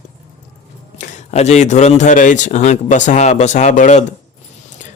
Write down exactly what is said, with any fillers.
आज ई धुरंधर अछि अहाँके बसहा बसहा बरद